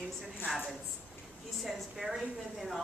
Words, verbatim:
and habits. He says, buried within all